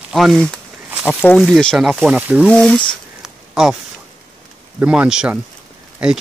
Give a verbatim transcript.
on a foundation of one of the rooms of the mansion.